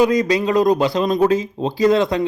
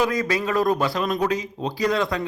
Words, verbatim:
ಬೆಂಗಳೂರು ಬಸವನಗುಡಿ ವಕೀಲರ ಸಂಘ